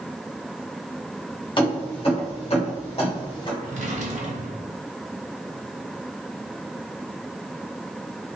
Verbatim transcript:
(no speech)